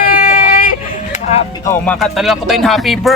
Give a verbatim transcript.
Oh, makatala ko tayong happy birthday.